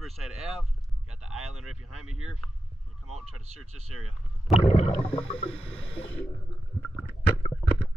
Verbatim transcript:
Riverside Ave. Got the island right behind me here. We'll come out and try to search this area.